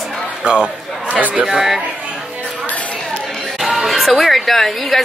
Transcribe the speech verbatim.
Oh, that's different. Are. So we are done. You guys